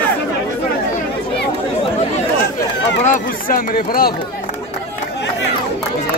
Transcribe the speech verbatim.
برافو السامري برافو.